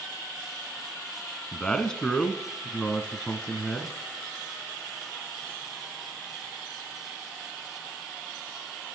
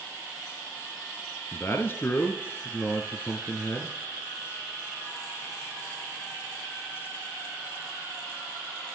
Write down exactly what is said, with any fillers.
That is true, acknowledged the Pumpkinhead.